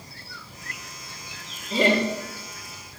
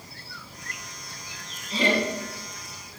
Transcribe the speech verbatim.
(no speech)